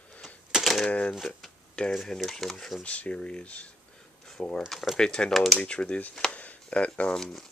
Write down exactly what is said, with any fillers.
and Dan Henderson from Series four. I paid ten dollars each for these at um,